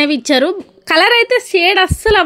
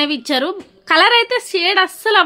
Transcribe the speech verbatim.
ఇచ్చారు. కలర్ అయితే షేడ్ అస్సలు